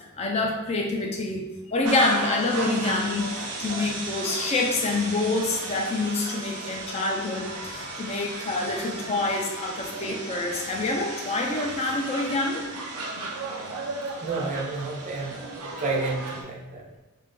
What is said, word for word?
I love creativity. Origami. I love origami to make those shapes and bows that we used to make in childhood, to make uh, little toys out of papers. Have you ever tried your hand with origami? No, I have not uh, tried anything like that.